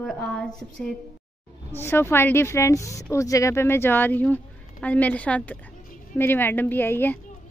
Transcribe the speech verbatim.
आज सबसे so finally friends उस जगह पे मैं जा रही हूँ। आज मेरे साथ मेरी मैडम भी आई है।